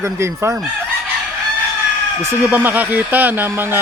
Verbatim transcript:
Game Farm. Gusto nyo ba makakita ng mga